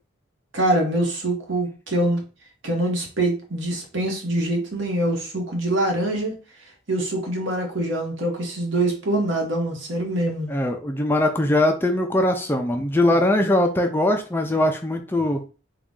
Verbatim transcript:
Cara, meu suco que eu, que eu não dispe- dispenso de jeito nenhum é o suco de laranja e o suco de maracujá. Eu não troco esses dois por nada, mano. Sério mesmo. É, o de maracujá tem meu coração, mano. De laranja eu até gosto, mas eu acho muito.